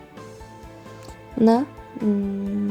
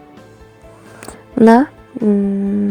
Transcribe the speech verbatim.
Да?